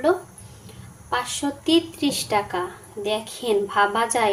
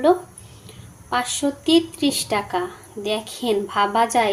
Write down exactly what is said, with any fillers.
হলো পাঁচশো তেত্রিশ টাকা। দেখেন ভাবা যায়